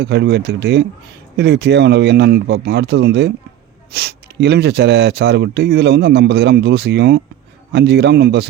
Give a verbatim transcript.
கடுகு எடுத்துக்கிட்டு இதுக்கு தேவையான என்னென்னு பார்ப்போம். அடுத்தது வந்து எலுமிச்சை சாறை சாறு விட்டு இதில் வந்து அந்த ஐம்பது கிராம் துளசியும் அஞ்சு கிராம் நம்ம